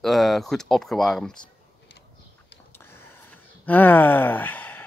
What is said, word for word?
uh, goed opgewarmd. Uh.